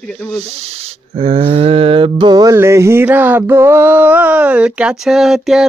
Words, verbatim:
बोल हिरा बोल क्या छ